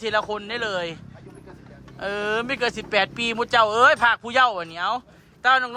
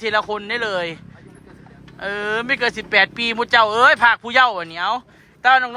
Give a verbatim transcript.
ทีละคนได้เลยเออไม่เกินสิบแปดปีมุดเจ้าเอ้ยภาคผู้เยาว์อันนี้เอาแต่น้อง